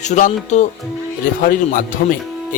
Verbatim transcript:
চূড়ান্ত রেফারির মাধ্যমে